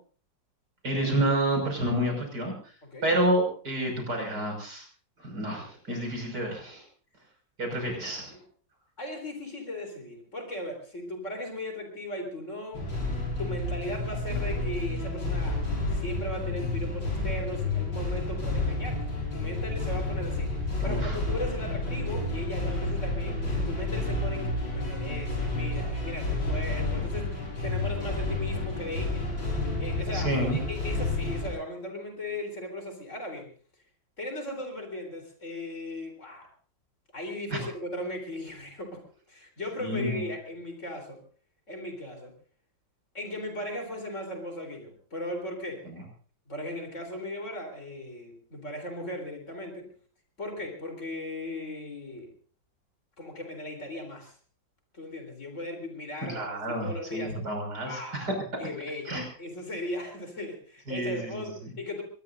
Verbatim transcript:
eres una persona muy atractiva, Ok. pero eh, tu pareja, no, es difícil de ver. ¿Qué prefieres? Ahí es difícil de decidir. Porque, a ver, si tu pareja es muy atractiva y tú no, tu mentalidad va a ser de que esa persona siempre va a tener piropos externos, en algún momento puede engañar. Tu mente se va a poner así. Pero cuando tú eres el atractivo y ella no necesita también, tu mente se pone es, mira, mira tu cuerpo. Entonces te enamoras más de ti mismo que de ella. Eh, o sea, Sí, e- e- es así, o sea, lamentablemente el cerebro es así. Ahora bien, teniendo esas dos vertientes, eh, wow, ahí es difícil encontrar un equilibrio. Yo y preferiría, en mi caso, en mi caso, en que mi pareja fuese más hermosa que yo. Pero a ver por qué. Por ejemplo, en el caso mío, ¿verdad? Eh, mi pareja es mujer directamente. ¿Por qué? Porque como que me deleitaría más. ¿Tú entiendes? Yo poder mirar así todos claro, los sí, días. no te abonas. ¡Wow! ¡Qué bella! Eso sería, eso sería- es Sí, sí, sí, sí, hermoso. Y sí. que tú